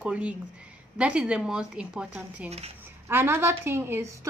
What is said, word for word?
colleagues. That is the most important thing. Another thing is